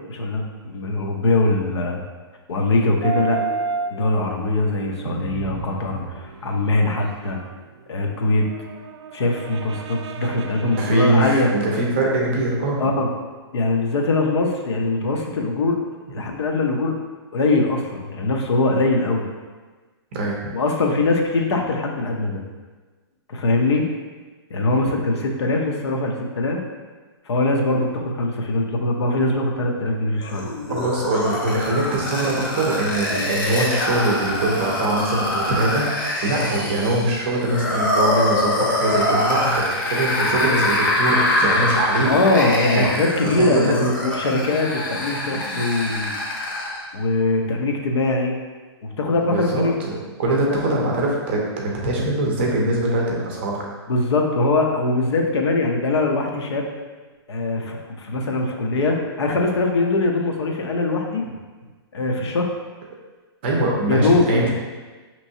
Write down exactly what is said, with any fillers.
عشان لك من أوروبية وأمريكا وكده، لأ دول عربية زي السعودية، قطر، عمان، حتى الكويت. شايف متوسطات الدخل بتاعتهم بتبقى عالية. انت في فرق كبير. اه يعني بالذات هنا في مصر، يعني متوسط الأجور لحد الأدنى الأجور قليل أصلا، يعني نفسه هو قليل أوي. ايوه وأصلا في ناس كتير تحت الحد الأدنى ده، أنت فاهمني؟ يعني هو مثلا كان ستة آلاف، لسه رافع ل ستة آلاف، فهو ناس برضه بتاخد خمسة، في ناس بتاخد أربعة، في ناس بتاخد تلات آلاف جنيه في الشهر. خلاص هو اللي خليك تستغرب اكتر ان ايام الشغل اللي بتبقى اربعة مثلا او ثلاثة، لا هو يعني هو مش شغل مثلا قواعد وظيفة حاجة زي كده، لا شغل شغل زي الدكتور زي ناس عليه. اه حاجات كتيرة، وشركات وتأمين صحي وتأمين اجتماعي، وبتاخد أربعة آلاف جنيه. بالظبط كل ده بتاخد أربعة آلاف. انت انت انت تعيش منه ازاي بالنسبة دلوقتي للأسعار؟ بالظبط. هو وبالذات كمان يعني ده انا لوحدي شاب، آه، في في مثلا في كليه، انا خمسة آلاف جنيه دول يا دوب مصاريفي انا لوحدي آه، في الشهر، ايوه يا ماشي دوب. انت